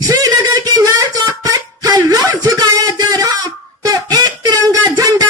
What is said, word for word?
श्रीनगर की लाल चौक पर हर रोज झुकाया जा रहा तो एक तिरंगा झंडा